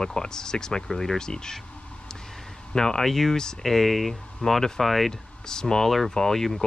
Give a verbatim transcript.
quads, six microliters each. Now I use a modified smaller volume